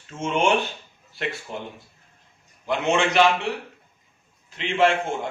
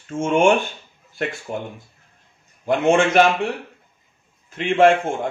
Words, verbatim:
two rows, six columns. One more example, three by four.